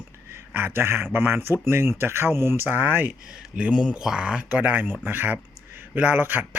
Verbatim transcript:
อาจจะห่างประมาณฟุตหนึ่งจะเข้ามุมซ้ายหรือมุมขวาก็ได้หมดนะครับเวลาเราขัด